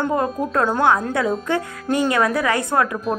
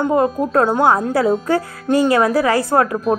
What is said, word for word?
குழம்பு கூட்டணுமோ அந்த அளவுக்கு நீங்கள் வந்து ரைஸ் வாட்டர் போட்டு